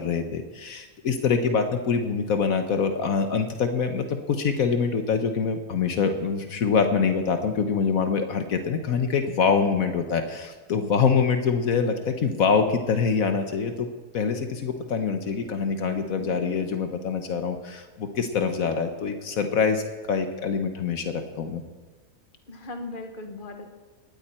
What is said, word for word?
रहे थे। इस तरह की बात मैं पूरी भूमिका बनाकर और अ, अंत तक मैं मतलब कुछ एक एलिमेंट होता है जो कि मैं हमेशा अ, शुरुआत में नहीं बताता हूँ क्योंकि मुझे मालूम है हर कहते हैं ना कहानी का एक वॉव मोमेंट होता है। तो वॉव मोमेंट जो मुझे लगता है कि वॉव की तरह ही आना चाहिए, तो पहले से किसी को पता नहीं होना चाहिए कि कहानी कहाँ की तरफ जा रही है, जो मैं बताना चाह रहा हूँ, वो किस तरफ जा रहा है। तो एक सरप्राइज़ का एक एलिमेंट हमेशा रखता हूँ मैं। हाँ, बिल्कुल बहुत